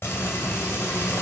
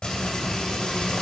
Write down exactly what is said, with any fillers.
(no speech)